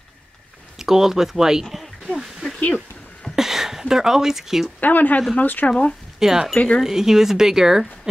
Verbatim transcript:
gold with white. Yeah, they're cute. They're always cute. That one had the most trouble. Yeah, bigger. He was bigger.